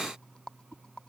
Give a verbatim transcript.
(no speech)